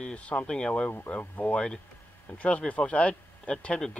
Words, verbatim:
something I would avoid. And trust me, folks, I attempt to get